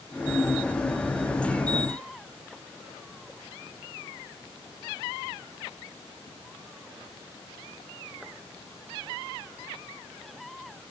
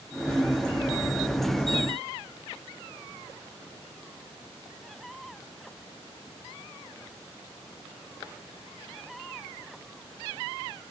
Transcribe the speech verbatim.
(no speech)